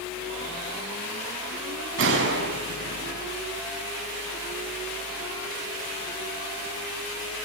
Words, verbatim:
(no speech)